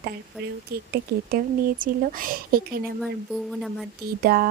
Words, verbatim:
তারপরেও কেকটা কেটেও নিয়েছিল। এখানে আমার বোন, আমার দিদা,